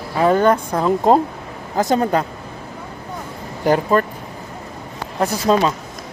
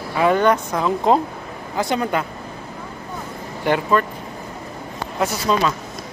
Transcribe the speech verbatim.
Alas, sa Hong Kong? Asa man ta? Sa airport? Asa si mama?